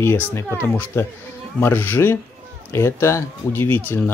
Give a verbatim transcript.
интересный, потому что моржи – это удивительно